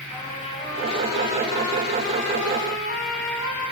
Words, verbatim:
(no speech)